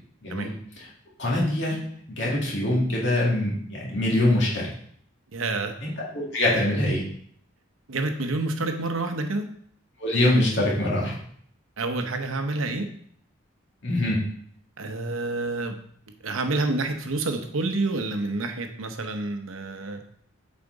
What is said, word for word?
جميل. القناة ديّة جابت في يوم كده م يعني مليون مشترك. ياه! أنت أول حاجة هتعملها إيه؟ جابت مليون مشترك مرّة واحدة كده؟ مليون مشترك مرّة واحدة. أول حاجة هاعملها إيه؟ اهم. آآ هاعملها من ناحية فلوس هتدخل لي والّا من ناحية مثلًا